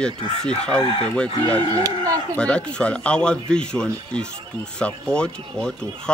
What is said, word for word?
to see how the work we are doing. But actually our vision is to support or to help